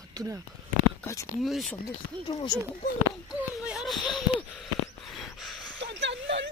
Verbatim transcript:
Katına kaç kumları sonunda sonunda boşu.